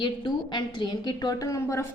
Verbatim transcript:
ये to and three, इनके total number of